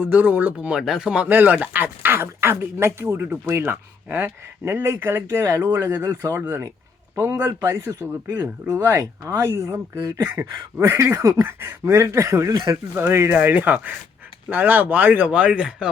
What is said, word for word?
தூரம் உள்ள போக மாட்டேன், சும்மா மேலோட்ட அப்படி அப்படி நக்கி விட்டுட்டு போயிடலாம். நெல்லை கலெக்டர் அலுவலகத்தில் சோதனை. பொங்கல் பரிசு தொகுப்பில் ரூபாய் ஆயிரம் கேட்டு வெளி மிரட்ட விடுதலை. நல்லா வாழ்க வாழ்க.